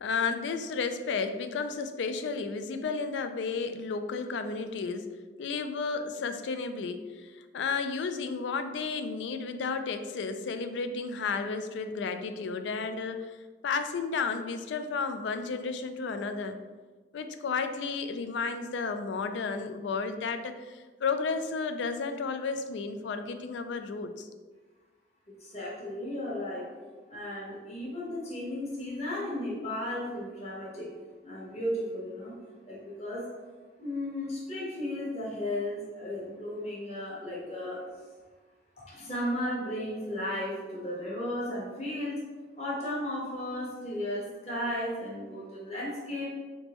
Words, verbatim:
Uh, this respect becomes especially visible in the way local communities live uh, sustainably, uh, using what they need without excess, celebrating harvest with gratitude, and uh, passing down wisdom from one generation to another, which quietly reminds the modern world that progress uh, doesn't always mean forgetting our roots. Exactly, you're right. And even the changing season in Nepal feel dramatic and beautiful, you know, like because mm, spring fills the hills with blooming, uh, like uh, summer brings life to the rivers and fields. Autumn offers clear skies and golden landscape